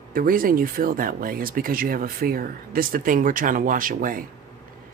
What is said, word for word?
The reason you feel that way is because you have a fear. This is the thing we're trying to wash away.